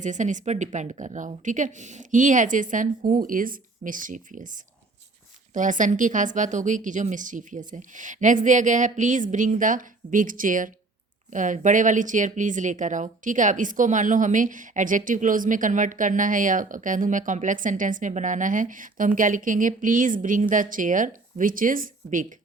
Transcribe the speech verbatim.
ए सन इस पर डिपेंड कर रहा हो, ठीक है। He has a sun who is मिस्चीफियस। तो यह सन की खास बात हो गई कि जो मिस्चीफियस है। नेक्स्ट दिया गया है please bring the big chair, बड़े वाली चेयर प्लीज़ लेकर आओ, ठीक है। अब इसको मान लो हमें एडजेक्टिव क्लोज में कन्वर्ट करना है या कह दूँ मैं कॉम्प्लेक्स सेंटेंस में बनाना है, तो हम क्या लिखेंगे, please bring the chair which is big,